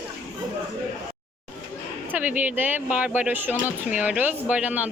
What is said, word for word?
Tabii bir de Barbaroş'u unutmuyoruz. Barana